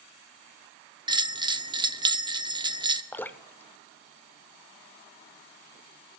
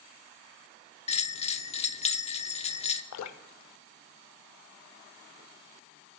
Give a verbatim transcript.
(no speech)